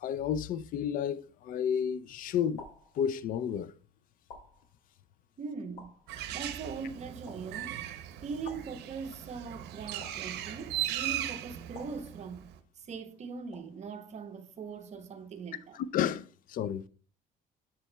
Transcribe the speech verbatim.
I also feel like I should push longer. Hmm. That's the old pressure, you know. Healing focus, uh, gra- like, you know, healing focus grows from safety only, not from the force or something like that. Sorry.